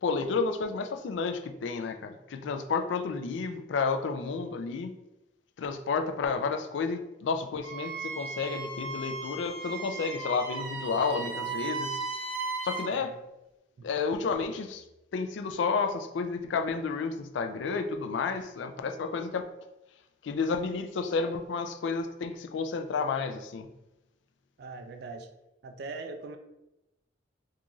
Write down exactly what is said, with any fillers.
Pô, leitura é uma das coisas mais fascinantes que tem, né, cara? Te transporta para outro livro, para outro mundo ali, te transporta para várias coisas. E, nossa, o conhecimento que você consegue adquirir de leitura, você não consegue, sei lá, ver no vídeo aula muitas vezes. Só que, né, é, ultimamente tem sido só essas coisas de ficar vendo Reels no Instagram e tudo mais. Né? Parece que é uma coisa que, que desabilita seu cérebro para umas coisas que tem que se concentrar mais, assim. Ah, é verdade. Até eu